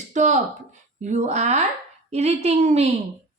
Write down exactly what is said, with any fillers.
Stop. You are irritating me.